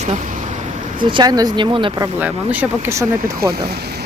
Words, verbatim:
Звичайно, зніму, не проблема. Ну, ще поки що не підходила.